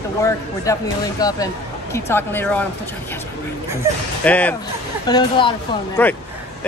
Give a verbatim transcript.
The work, we're definitely gonna link up and keep talking later on. I'm still trying to catch my breath. And but it was a lot of fun, man. Great.